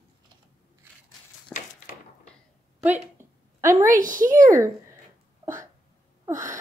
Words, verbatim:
But I'm right here.